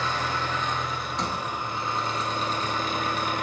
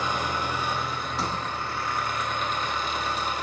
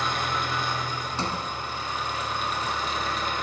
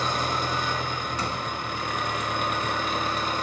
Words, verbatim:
(no speech)